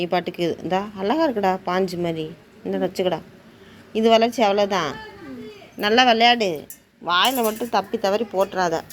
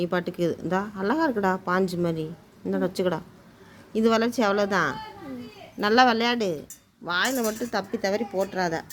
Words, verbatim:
நீ பாட்டுக்கு இந்தா அழகாக இருக்குடா பாஞ்சு மாதிரி இந்த வச்சுக்கடா. இது வளர்ச்சி அவ்வளோதான். நல்லா விளையாடு, வாயில் மட்டும் தப்பி தவறி போட்டுறாத.